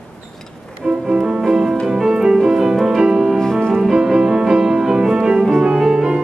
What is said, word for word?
(no speech)